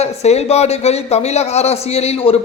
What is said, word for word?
செயல்பாடுகள் தமிழக அரசியலில் ஒரு